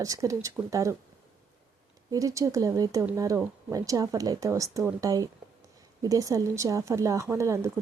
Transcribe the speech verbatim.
పరిష్కరించుకుంటారు. నిరుద్యోగులు ఎవరైతే ఉన్నారో మంచి ఆఫర్లు అయితే వస్తూ ఉంటాయి. విదేశాల నుంచి ఆఫర్ల ఆహ్వానాలు అందుకు